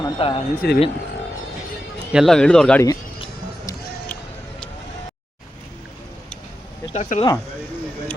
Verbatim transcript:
ಅಂತ ನಿಲ್ಲಿಸಿದ್ದೀವಿ, ಎಲ್ಲ ಇಳಿದವ್ರ ಗಾಡಿ. ಎಷ್ಟಾಗ್ತಿರೋದು?